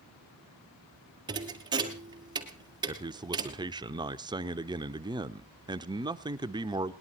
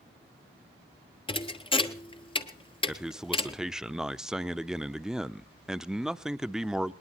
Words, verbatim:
At his solicitation, I sang it again and again, and nothing could be more